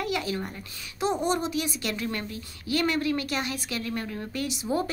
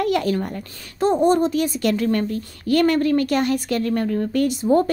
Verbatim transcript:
या इनवैलिड। तो और होती है सेकेंडरी मेमोरी। ये मेमोरी में क्या है, सेकेंडरी मेमोरी में पेज वो